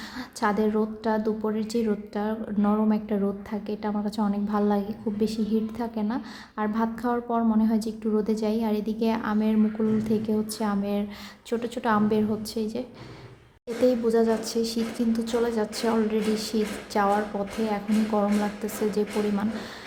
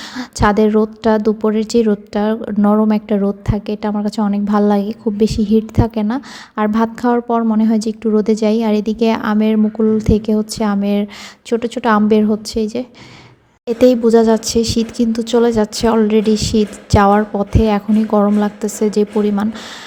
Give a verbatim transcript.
ছাদের রোদটা, দুপুরের যে রোদটা, নরম একটা রোদ থাকে, এটা আমার কাছে অনেক ভালো লাগে, খুব বেশি হিট থাকে না। আর ভাত খাওয়ার পর মনে হয় যে একটু রোদে যাই। আর এদিকে আমের মুকুল থেকে হচ্ছে আমের ছোট ছোট আম বের হচ্ছে, এই যে এতেই বোঝা যাচ্ছে শীত কিন্তু চলে যাচ্ছে অলরেডি, শীত যাওয়ার পথে। এখনই গরম লাগতেছে যে পরিমাণ।